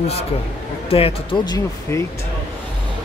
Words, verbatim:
Busca, o teto todinho feito.